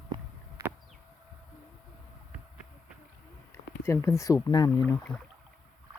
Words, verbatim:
เสียงเพิ่นสูบน้ำอยู่เนาะค่ะ